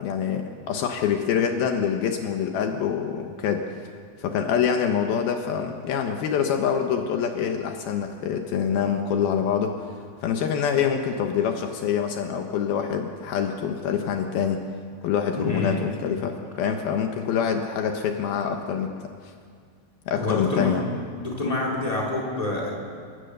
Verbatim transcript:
يعني أصح بكتير جدا للجسم وللقلب وكده. فكان قال يعني الموضوع ده. ف يعني في دراسات بقى برضه بتقول لك ايه الأحسن انك ت- تنام كله على بعضه. فأنا شايف إنها ايه ممكن تفضيلات شخصية مثلا، أو كل واحد حالته مختلفة عن التاني، كل واحد هرموناته امم مختلفة، فاهم؟ فممكن كل واحد حاجة تفيد معاه أكتر من الت- هو أكتر من دكتور التانية م... يعني. دكتور محمد يعقوب